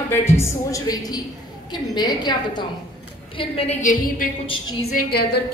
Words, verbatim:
बैठी सोच रही थी कि मैं क्या बताऊं। फिर मैंने यहीं पे कुछ चीजें गैदर